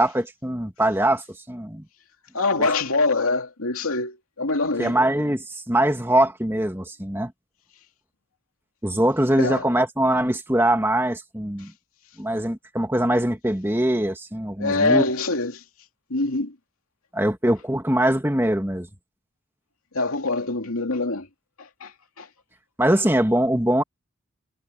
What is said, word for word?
é tipo um palhaço, assim. Ah, um bate-bola, é. É isso aí. É o melhor mesmo. Que é mais, mais rock mesmo, assim, né? Os outros, eles é. já começam a misturar mais com... Mais, fica uma coisa mais M P B, assim. É, música. Isso aí. Uhum. Aí eu, eu curto mais o primeiro mesmo. É, eu concordo também, o primeiro é melhor mesmo. Mas assim, é bom, o bom